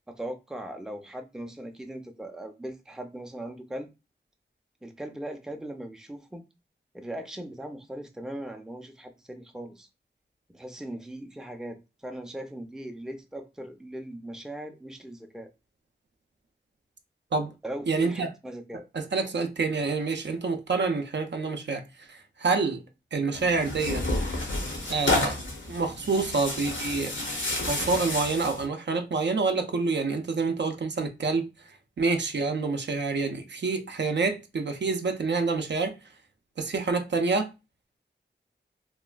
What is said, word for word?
أتوقع لو حد مثلا، أكيد أنت قابلت حد مثلا عنده كلب. الكلب ده، الكلب لما بيشوفه الرياكشن بتاعه مختلف تماما عن إن هو يشوف حد تاني خالص. بتحس إن في في حاجات، فأنا شايف إن دي ريليتد أكتر للمشاعر مش للذكاء. طب لو يعني في حاجة انت، اسمها ذكاء. اسالك سؤال تاني، يعني ماشي انت مقتنع ان الحيوانات عندها مشاعر، هل المشاعر ديت آه مخصوصة بفصائل معينة أو أنواع حيوانات معينة، ولا كله؟ يعني أنت زي ما أنت قلت مثلا الكلب ماشي عنده مشاعر، يعني في حيوانات بيبقى فيه إثبات إن هي عندها مشاعر، بس في حيوانات تانية